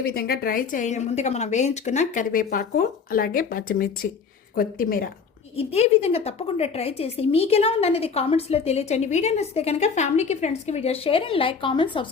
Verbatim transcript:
ఈ విధంగా ట్రై చేయండి. ముందుగా మనం వేయించుకున్న కరివేపాకు, అలాగే పచ్చిమిర్చి, కొత్తిమీర. ఇదే విధంగా తప్పకుండా ట్రై చేసి మీకు ఎలా ఉందనేది కామెంట్స్లో తెలియచేయండి. వీడియో నచ్చితే కనుక ఫ్యామిలీకి, ఫ్రెండ్స్కి video share and like, comment, subscribe.